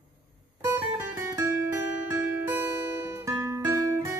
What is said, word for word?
(no speech)